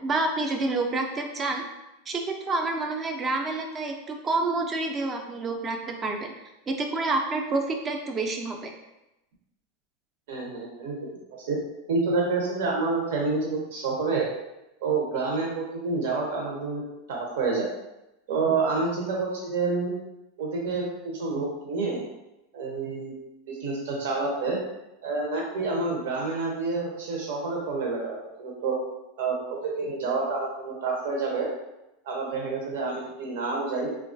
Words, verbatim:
বা আপনি যদি লোক রাখতে চান, সেক্ষেত্রেও আমার মনে হয় গ্রাম এলাকায় একটু কম মজুরি দিয়েও আপনি লোক রাখতে পারবেন। এতে করে আপনার প্রফিটটা একটু বেশি হবে। হ্যাঁ হ্যাঁ, আমি বুঝতে পারছি। কিন্তু দেখা গেছে যে আমার ফ্যামিলি যেহেতু শহরে, তো গ্রামে প্রতিদিন যাওয়াটা আমার জন্য একটু টাফ হয়ে যায়। তো আমি চিন্তা করছি যে উম, ওদিকে কিছু লোক নিয়ে এই বিজনেসটা চালাতে, আহ, নাকি আমার গ্রামে না দিয়ে হচ্ছে শহরে করলে বেটার হয়, যেহেতু আহ, প্রতিদিন যাওয়াটা আমার জন্য টাফ হয়ে যাবে। আবার দেখা গেছে যে আমি যদি নাও যাই,